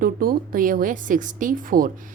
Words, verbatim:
To to तो ये हुए सिक्सटी फोर।